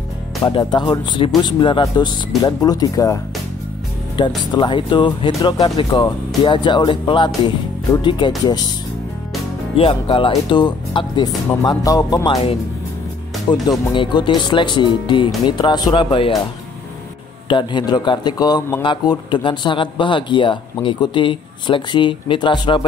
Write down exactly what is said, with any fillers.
pada tahun seribu sembilan ratus sembilan puluh tiga. Dan setelah itu Hendro Kartiko diajak oleh pelatih Rudi Keces yang kala itu aktif memantau pemain untuk mengikuti seleksi di Mitra Surabaya. Dan Hendro Kartiko mengaku dengan sangat bahagia mengikuti seleksi Mitra Surabaya